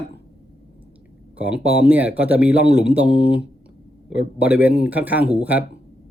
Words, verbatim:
ของปลอมเนี่ยก็จะมีร่องหลุมตรงบริเวณข้างๆหูครับ